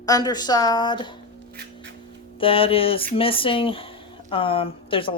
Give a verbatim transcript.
underside that is missing. Um, there's a